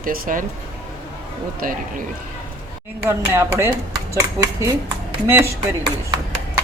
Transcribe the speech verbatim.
તે સાલ ઉતારી લેવી. રીંગણને આપણે ચપ્પુથી મેશ કરી લઈશું.